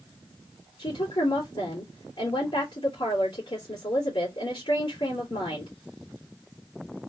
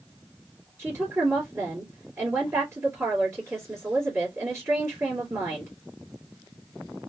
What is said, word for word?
She took her muff then, and went back to the parlour to kiss Miss Elizabeth in a strange frame of mind.